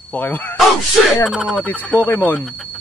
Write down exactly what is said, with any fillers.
Pokemon. Oh shit! Ayan mga otits, Pokemon.